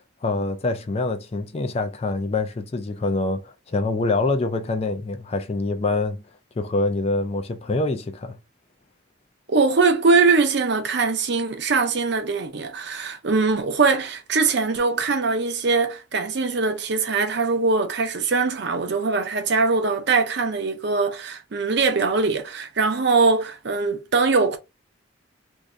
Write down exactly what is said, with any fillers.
呃，在什么样的情境下看？一般是自己可能闲了无聊了就会看电影，还是你一般就和你的某些朋友一起看？我会规律性的看新上新的电影，嗯，会之前就看到一些感兴趣的题材，它如果开始宣传，我就会把它加入到待看的一个嗯列表里，然后嗯等有